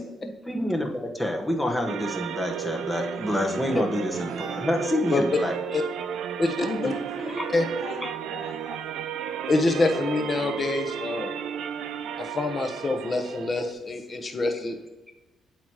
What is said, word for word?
See me in the back chat. We gonna handle this in the back chat, Black Blast. We ain't gonna do this in the front. See me in the back. It's just, it's just that for me nowadays, um, I find myself less and less interested